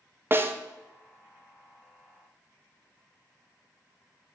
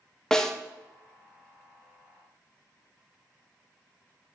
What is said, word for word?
(no speech)